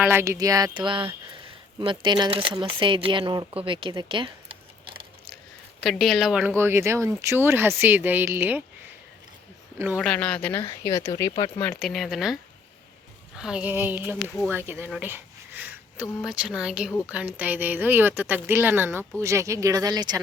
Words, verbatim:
ಹಾಳಾಗಿದೆಯಾ ಅಥವಾ ಮತ್ತೇನಾದರೂ ಸಮಸ್ಯೆ ಇದೆಯಾ ನೋಡ್ಕೋಬೇಕು. ಇದಕ್ಕೆ ಕಡ್ಡಿ ಎಲ್ಲ ಒಣಗೋಗಿದೆ, ಒಂಚೂರು ಹಸಿ ಇದೆ ಇಲ್ಲಿ. ನೋಡೋಣ, ಅದನ್ನು ಇವತ್ತು ರೀಪಾಟ್ ಮಾಡ್ತೀನಿ ಅದನ್ನು. ಹಾಗೆ ಇಲ್ಲೊಂದು ಹೂವಾಗಿದೆ ನೋಡಿ, ತುಂಬ ಚೆನ್ನಾಗಿ ಹೂ ಕಾಣ್ತಾ ಇದೆ. ಇದು ಇವತ್ತು ತೆಗ್ದಿಲ್ಲ ನಾನು ಪೂಜೆಗೆ, ಗಿಡದಲ್ಲೇ ಚೆನ್ನಾಗಿ